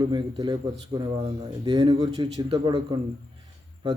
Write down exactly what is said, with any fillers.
మీకు తెలియపరచుకునే వాళ్ళంగా దేని గురించి చింతపడకుండా